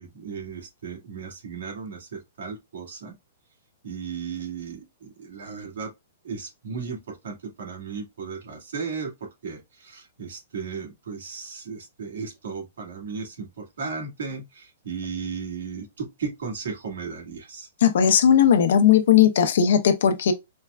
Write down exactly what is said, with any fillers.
este, me asignaron a hacer tal cosa y la verdad es muy importante para mí poderla hacer porque este, pues, este, esto para mí es importante. ¿Y tú qué consejo me darías? Ah, pues esa es una manera muy bonita, fíjate, porque